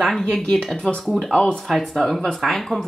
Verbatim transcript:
sagen, hier geht etwas gut aus, falls da irgendwas reinkommt,